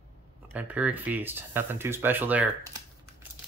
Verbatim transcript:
Vampiric Feast. Nothing too special there.